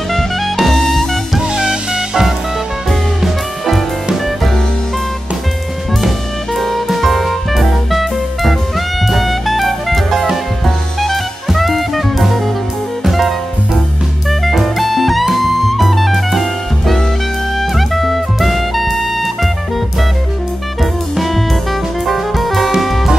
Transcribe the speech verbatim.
(no speech)